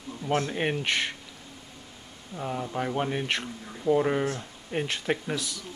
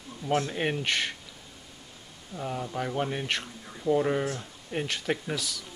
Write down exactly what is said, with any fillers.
one inch uh, by one inch quarter inch thickness